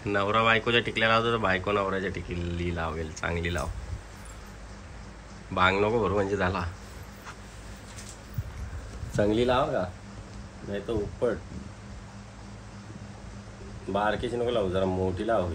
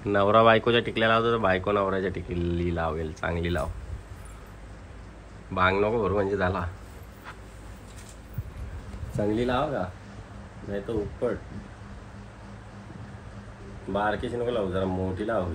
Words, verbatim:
नवरा बायकोच्या टिकल्या लावतो तर बायको नवऱ्याच्या टिकली लावेल. चांगली लाव, बांग नको भरू म्हणजे झाला. चांगली लाव का, नाही तर उपट. बारकीची नको लावू, जरा मोठी लाव.